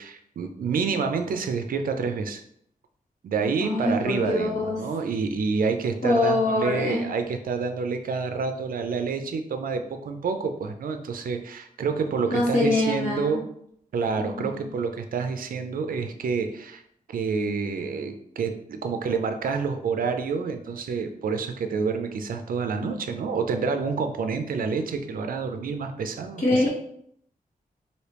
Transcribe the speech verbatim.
m- mínimamente se despierta tres veces. De ahí para Ay, por arriba, digamos, ¿no? Dios. Y, y hay que estar Por... dándole, hay que estar dándole cada rato la, la leche y toma de poco en poco, pues, ¿no? Entonces, creo que por lo que No estás se niega. diciendo, claro, creo que por lo que estás diciendo es que, que, que como que le marcas los horarios, entonces por eso es que te duerme quizás toda la noche, ¿no? O tendrá algún componente la leche que lo hará dormir más pesado, quizás. Cre-